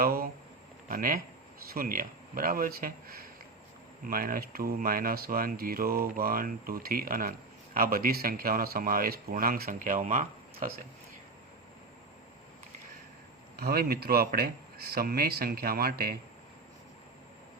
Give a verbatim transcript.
અને શૂન્ય બરાબર છે। Minus two minus one zero one ટુથી અનંત આ બધી સંખ્યાઓનો સમાવેશ પૂર્ણાંક સંખ્યાઓમાં થશે। હવે મિત્રો આપણે સમય સંખ્યા માટે